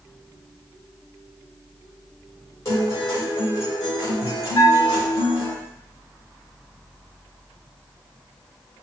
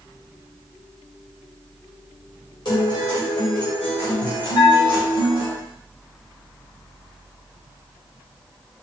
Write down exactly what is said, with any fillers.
(no speech)